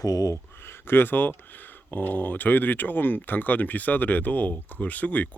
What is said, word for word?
좋고, 그래서 어 저희들이 조금 단가가 좀 비싸더라도 그걸 쓰고 있고,